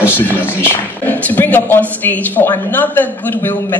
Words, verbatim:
of civilization. To bring up on stage for another goodwill message.